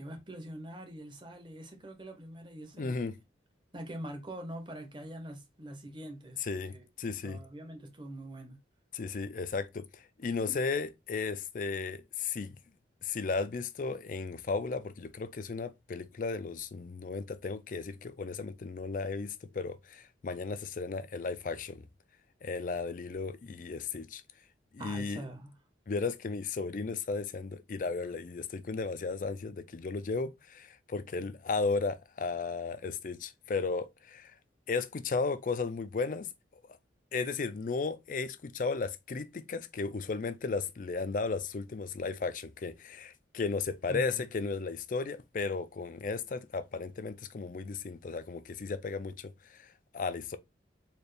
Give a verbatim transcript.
va a explosionar y él sale, y esa creo que es la primera y esa es uh-huh. la que marcó, ¿no? Para que hayan las, las siguientes, Sí, que sí, sí. obviamente estuvo muy buena. Sí, sí, exacto. Y no sé, este, si, si la has visto en Fábula, porque yo creo que es una película de los noventa. Tengo que decir que honestamente no la he visto, pero mañana se estrena el live action, eh, la de Lilo y Stitch. Ah, Y esa, vieras que mi sobrino está deseando ir a verla y estoy con demasiadas ansias de que yo lo llevo, porque él adora a Stitch, pero he escuchado cosas muy buenas. Es decir, no he escuchado las críticas que usualmente las, le han dado las últimas live action, que, que no se parece, mm, que no es la historia, pero con esta aparentemente es como muy distinto, o sea, como que sí se apega mucho a la historia.